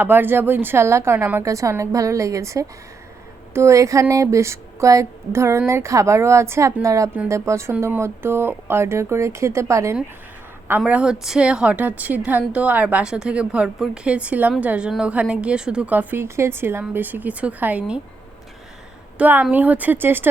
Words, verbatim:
আবার যাব ইনশাল্লাহ, কারণ আমার কাছে অনেক ভালো লেগেছে। তো এখানে বেশ কয়েক ধরনের খাবারও আছে, আপনারা আপনাদের পছন্দ মতো অর্ডার করে খেতে পারেন। আমরা হচ্ছে হঠাৎ সিদ্ধান্ত আর বাসা থেকে ভরপুর খেয়েছিলাম, যার জন্য ওখানে গিয়ে শুধু কফি খেয়েছিলাম, বেশি কিছু খাইনি। তো আমি হচ্ছে চেষ্টা